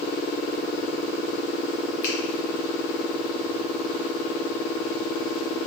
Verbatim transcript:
(no speech)